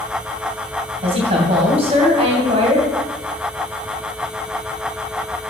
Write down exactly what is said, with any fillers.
As he come home, sir, I inquired.